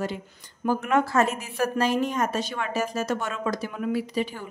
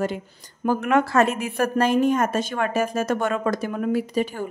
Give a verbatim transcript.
वगैरे. मग ना खाली दिसत नाही नी हाताशी वाटे असल्या तर बरं पडते म्हणून मी तिथे ठेवलं.